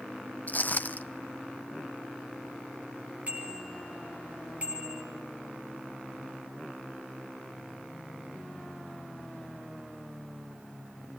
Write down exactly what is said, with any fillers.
(no speech)